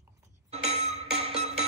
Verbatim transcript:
(no speech)